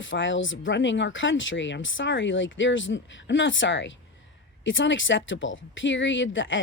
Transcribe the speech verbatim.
pedophiles running our country. I'm sorry. Like, there's, I'm not sorry. It's unacceptable. Period. The end.